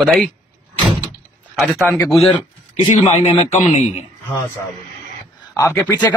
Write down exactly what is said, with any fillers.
बधाई राजस्थान के गुजर किसी भी मायने में कम नहीं है। हाँ साहब, आपके पीछे